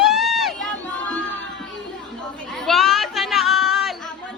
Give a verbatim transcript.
Wow, sana all!